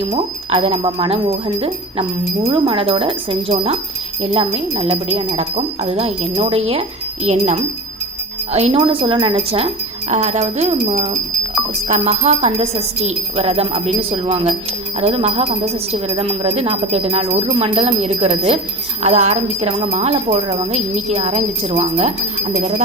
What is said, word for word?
அதை நம்ம மனம் உகந்து நம் முழு மனதோடு செஞ்சோன்னா எல்லாமே நல்லபடியாக நடக்கும். அதுதான் என்னுடைய எண்ணம். இன்னொன்று சொல்ல நினச்சேன், அதாவது மகா கந்த சஷ்டி விரதம் அப்படின்னு சொல்லுவாங்க. அதாவது மகா கந்த சஷ்டி விரதம்ங்கிறது நாற்பத்தெட்டு நாள் ஒரு மண்டலம் இருக்கிறது. அதை ஆரம்பிக்கிறவங்க மாலை போடுறவங்க இன்றைக்கி ஆரம்பிச்சிருவாங்க. அந்த விரதம்